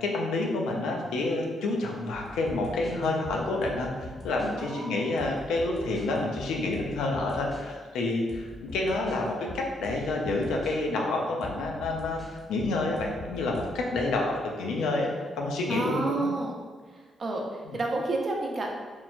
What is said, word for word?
cái tâm lý của mình á chỉ, ơ, chú trọng vào cái một cái hơi thở cố định thôi, tức là mình chỉ suy nghĩ, a, cái lúc thiền đó mình chỉ suy nghĩ đến hơi thở thôi. Thì cái đó là một cái cách để cho giữ cho cái đầu óc của mình nó nó nó nghỉ ngơi á bạn, giống như là một cách để đầu óc được nghỉ ngơi á, không suy nghĩ. Ồ! Ờ, thì nó cũng khiến cho mình cảm